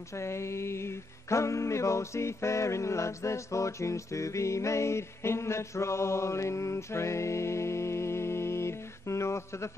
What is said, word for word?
Trade. Come, ye both seafaring lads, there's fortunes to be made in the trawling trade. North to the